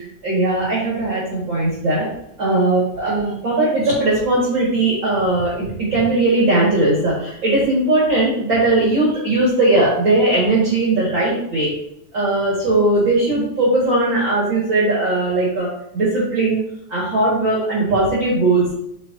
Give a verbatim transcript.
Yeah, I have to add some points there. Uh, um, power without responsibility, uh, it, it can be really dangerous. Uh, it is important that the youth use the, uh, their energy in the right way. Uh, so they should focus on, as you said, uh, like uh, discipline, uh, hard work, and positive goals.